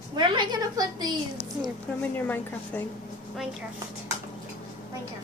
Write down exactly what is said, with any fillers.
Where am I gonna put these? Here, put them in your Minecraft thing. Minecraft. Minecraft.